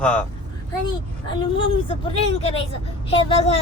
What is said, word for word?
हा आणि आणि मम्मीचं प्रेम करायचं हे बघा